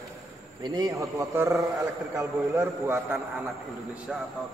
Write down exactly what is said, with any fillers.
Ini hot water electrical boiler buatan anak Indonesia atau